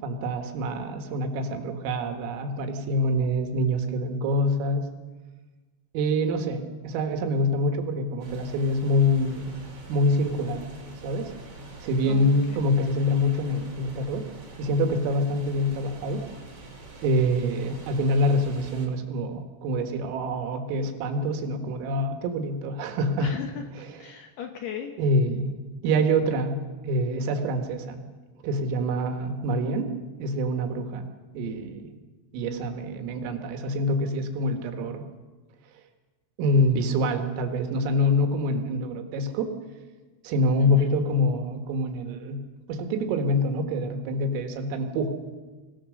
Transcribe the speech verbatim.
fantasmas, una casa embrujada, apariciones, niños que ven cosas. Y no sé, esa, esa me gusta mucho porque como que la serie es muy, muy circular, ¿sabes? Si bien Ok. como que se centra mucho en el, en el terror, y siento que está bastante bien trabajado, eh, al final la resolución no es como, como decir, oh, qué espanto, sino como de, oh, qué bonito. Ok. Eh, y hay otra, eh, esa es francesa, que se llama Marianne, es de una bruja, y, y esa me, me encanta, esa siento que sí es como el terror mm, visual, tal vez, no, o sea, no, no como en, en lo grotesco, sino un Ujú. poquito como, como en el, pues el típico elemento, ¿no? Que de repente te saltan, ¡pum!